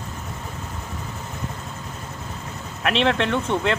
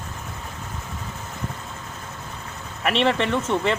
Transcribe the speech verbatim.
อันนี้มันเป็นลูกสูบเวฟ